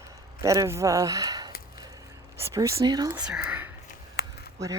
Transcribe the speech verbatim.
bed of uh, spruce needles or whatever.